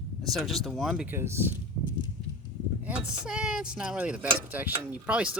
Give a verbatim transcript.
instead of just the one, because it's, eh, it's not really the best protection. You probably still